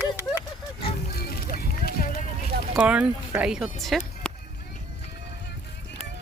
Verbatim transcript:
Corn fry হচ্ছে।